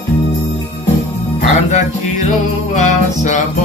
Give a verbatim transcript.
Anda quiero a sabor.